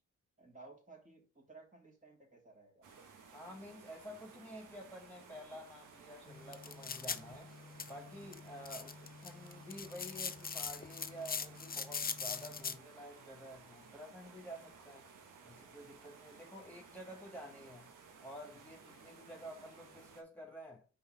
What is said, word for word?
Doubt था कि उत्तराखंड इस टाइम पे कैसा रहेगा। हाँ मीन्स ऐसा कुछ नहीं है कि अपन ने पहला नाम लिया शिमला तो वहीं जाना है, बाकी उत्तराखंड भी वही है कि पहाड़ी एरिया है, वो भी बहुत ज़्यादा घूमने लायक जगह है, उत्तराखंड भी जा सकते हैं, ऐसी कोई दिक्कत नहीं है। देखो एक जगह तो जाना ही है, और ये जितनी भी जगह अपन लोग डिस्कस कर रहे हैं